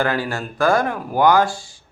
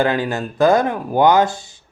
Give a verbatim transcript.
राणीनंतर wash